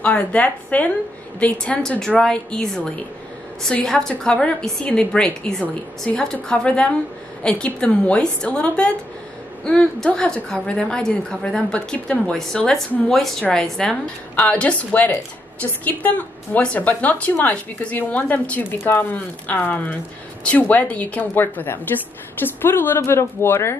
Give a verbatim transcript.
are that thin, they tend to dry easily. So you have to cover them, you see, and they break easily. So you have to cover them and keep them moist a little bit. Mm, don't have to cover them, I didn't cover them, but keep them moist. So let's moisturize them. Uh, just wet it. Just keep them moister, but not too much, because you don't want them to become um, too wet that you can work with them. Just, just put a little bit of water